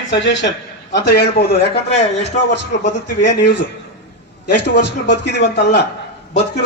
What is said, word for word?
Suggestion ಅಂತ ಹೇಳ್ಬೋದು. ಯಾಕಂದ್ರೆ ಎಷ್ಟೋ ವರ್ಷಗಳು ಬದುಕ್ತಿವಿ, ಏನ್ ಯೂಸ್, ಎಷ್ಟು ವರ್ಷಗಳು ಬದುಕಿದೀವಿ ಅಂತಲ್ಲ, ಬದುಕಿರೋ